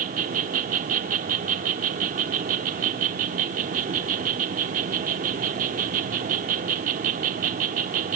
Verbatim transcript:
(no speech)